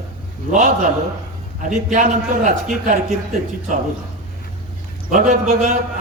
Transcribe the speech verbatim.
Law झालं आणि त्यानंतर राजकीय कारकीर्द त्यांची चालू झाली. बघत बघत